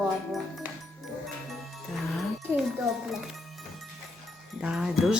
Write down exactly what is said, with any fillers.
Так. Добре. Да, дуже